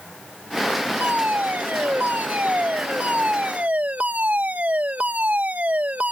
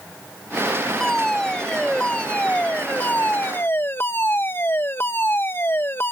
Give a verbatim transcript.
(no speech)